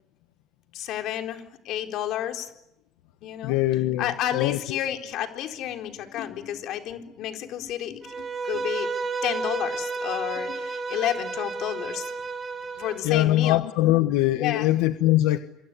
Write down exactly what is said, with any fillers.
seven, eight dollars. You know, Yeah, yeah, yeah. at, at No, least it's here, in- at least here in Michoacan, because I think Mexico City c- could be ten dollars or eleven, twelve dollars for the yeah, same no, no, meal. absolutely. It, Yeah, it depends. Like